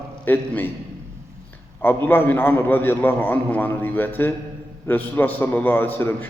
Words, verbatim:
etmeyin. Abdullah bin Amr radıyallahu anhuma'nın rivayeti, Resulullah sallallahu aleyhi ve sellem